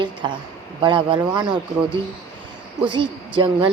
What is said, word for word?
था, बड़ा बलवान और क्रोधी। उसी जंगल